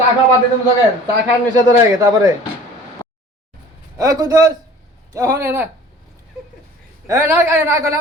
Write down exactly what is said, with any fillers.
চা খাওয়া বাদ দিতাম থাকেন, চা খাওয়ার নেশা ধরে গেছে। তারপরে এ কুদুস এখন এ না এ না না